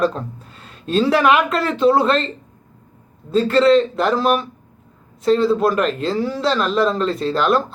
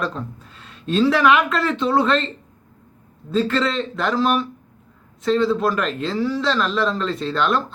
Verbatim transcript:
நடக்கும். இந்த நாட்களில் தொழுகை, திக்ரு, தர்மம் செய்வது போன்ற எந்த நல்லறங்களை செய்தாலும்